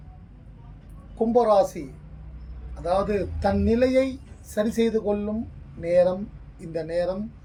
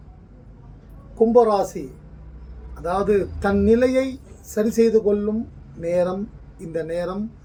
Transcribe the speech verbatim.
கும்பராசி, அதாவது தன் நிலையை சரி செய்து கொள்ளும் நேரம் இந்த நேரம்.